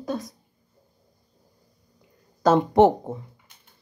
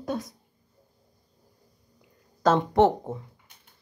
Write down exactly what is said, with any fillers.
Tampoco.